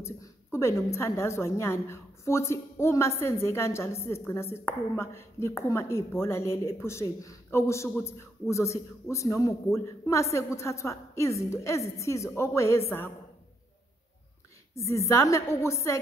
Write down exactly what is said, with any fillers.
kube nomthandazwanyana futhi uma senze kanjalo sizigcina siqhuma liqhuma ibhola leli ephusheni okusho ukuthi uzothi uthi noma ugula uma sekuthathwa izinto ezithize okwezakho zizame ukuseka